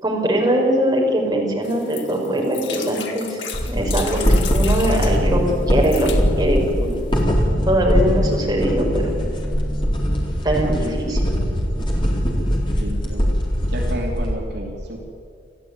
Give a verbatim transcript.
Comprendo eso de que mencionas de tu abuela, quizás es, es algo que uno de lo que quiere, lo que quiere, todavía no ha sucedido, pero está muy difícil.